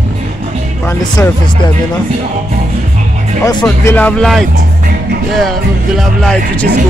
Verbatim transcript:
on the surface there, you know. Oh, for Villa of Light. Yeah, Villa of Light, which is good.